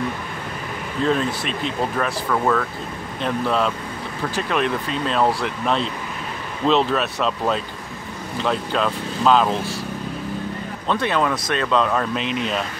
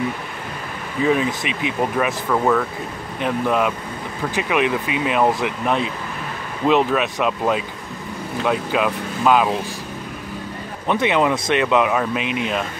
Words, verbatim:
you're going to see people dressed for work, and uh, particularly the females at night will dress up like like uh, models. One thing I want to say about Armenia